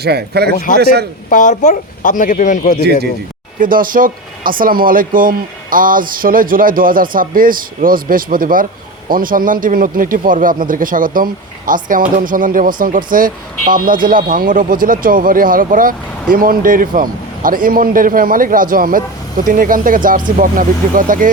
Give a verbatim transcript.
হাতে পাওয়ার পর আপনাকে পেমেন্ট করে দিতে হবে। প্রিয় দর্শক আসসালামু আলাইকুম, আজ ষোলোই জুলাই দু হাজার ছাব্বিশ রোজ বৃহস্পতিবার। অনুসন্ধান টিভির নতুন একটি পর্বে আপনাদেরকে স্বাগতম। আজকে আমাদের অনুসন্ধানটি অবস্থান করছে পাবনা জেলা ভাঙ্গুড়া উপজেলা চৌবাড়ি হারোপাড়া ইমন ডেয়ারি ফার্ম। আর ইমন ডেয়ারি ফার্মের মালিক রাজু আহমেদ। তো তিনি এখান থেকে জার্সি বকনা বিক্রি করে থাকে।